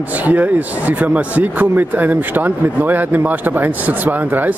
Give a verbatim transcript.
Hier ist die Firma SECO mit einem Stand mit Neuheiten im Maßstab eins zu zweiunddreißig.